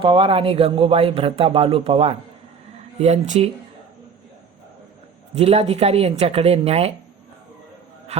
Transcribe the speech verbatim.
पवार आणि गंगूबाई भ्रता बालू पवार यांची जिल्हाधिकारी यांच्याकडे न्याय